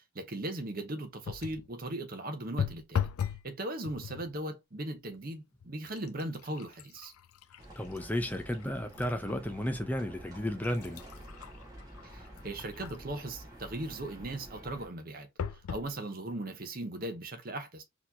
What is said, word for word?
لكن لازم يجددوا التفاصيل وطريقة العرض من وقت للتاني. التوازن والثبات دوّة بين التجديد بيخلّي البراند قوي وحديث. طب وإزاي الشركات بقى بتعرف الوقت المناسب يعني لتجديد البراندنج؟ هي الشركات بتلاحظ تغيير ذوق الناس أو تراجع المبيعات، أو مثلًا ظهور منافسين جداد بشكل أحدث.